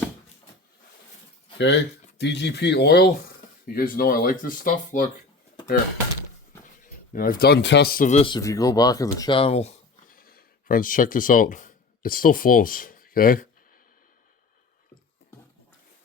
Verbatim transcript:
Okay, D G P oil. You guys know I like this stuff. Look, here. You know, I've done tests of this. If you go back in the channel, friends, check this out. It still flows, okay?